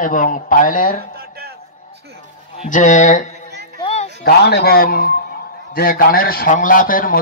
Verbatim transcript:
এবং পায়েলের যে গান এবং যে গানের সংলাপের